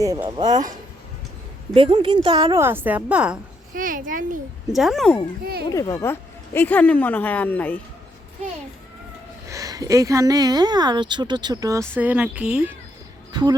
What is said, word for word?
এ বাবা, বেগুন কিন্তু আরো আছে আব্বা। হ্যাঁ জানি। জানো? ওরে বাবা, এইখানে মনে হয় আর নাই। হ্যাঁ এইখানে আরো ছোট ছোট আছে নাকি ফুল।